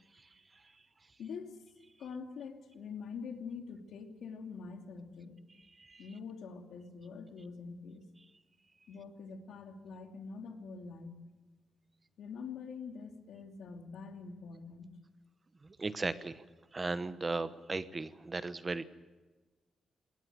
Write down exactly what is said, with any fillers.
This conflict reminded me to take care of myself too. No job is worth losing peace. Work is a part of life and not the whole life. Remembering this is uh, very important. Exactly. And uh, I agree. That is very